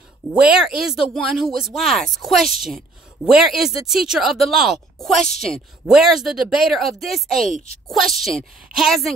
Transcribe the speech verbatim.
Where is the one who is wise? Question. Where is the teacher of the law? Question. Where is the debater of this age? Question. Hasn't